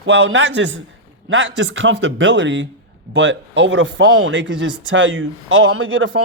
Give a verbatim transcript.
Well, not just not just comfortability, but over the phone, they could just tell you, oh, I'm gonna get a phone